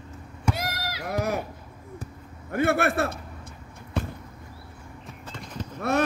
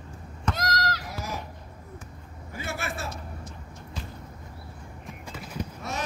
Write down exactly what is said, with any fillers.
Ah. Arriva questa!